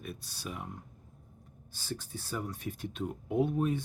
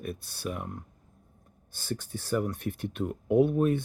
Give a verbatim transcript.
It's um, sixty-seven fifty-two always.